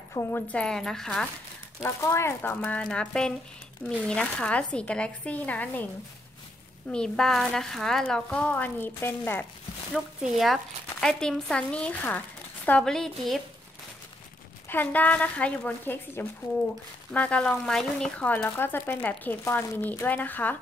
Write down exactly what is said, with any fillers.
พวงกุญแจนะคะแล้วก็อย่างต่อมานะเป็นหมีนะคะสีกาแล็กซี่นะหนึ่งหมีบาวนะคะแล้วก็อันนี้เป็นแบบลูกเจี๊ยบไอติมซันนี่ค่ะสตรอเบอรี่ดิฟแพนด้านะคะอยู่บนเค้กสีชมพูมาการองไม้ยูนิคอร์นแล้วก็จะเป็นแบบเค้กบอลมินิด้วยนะคะ